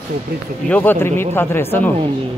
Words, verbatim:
Eu vă trimit adresa, nu?